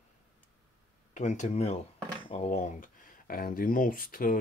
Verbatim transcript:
twenty mil long, and in most uh,